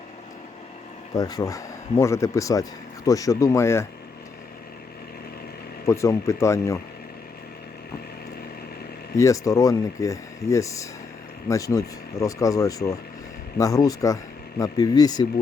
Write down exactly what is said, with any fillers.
Так що можете писати, хто що думає по цьому питанню. Є сторонники, є, почнуть розказувати, що нагрузка на піввісі буде.